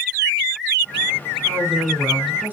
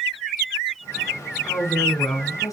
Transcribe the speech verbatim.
Oh, very well.